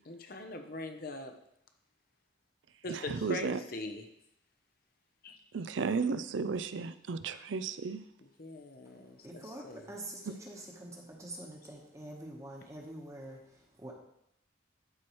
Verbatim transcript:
I'm trying to bring up Sister Tracy. Okay, let's see where she at. Oh, Tracy. Yes. Before uh, Sister Tracy comes up, I just want to thank everyone, everywhere, what